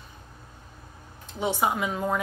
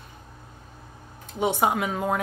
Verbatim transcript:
A little something in the morning.